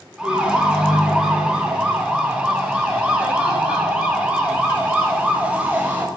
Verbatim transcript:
(no speech)